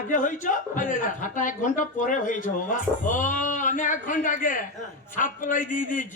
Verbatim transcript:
আগে হইছ খাতা এক ঘন্টা পরে হয়েছে বাবা। ও আমি এক ঘন্টা আগে সাপ্লাই দিয়ে দিয়েছি।